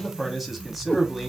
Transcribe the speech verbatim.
The furnace is considerably